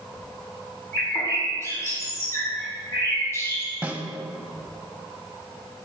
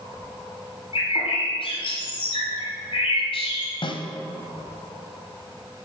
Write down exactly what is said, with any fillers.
(no speech)